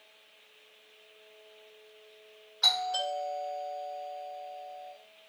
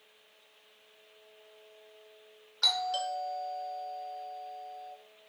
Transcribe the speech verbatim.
(no speech)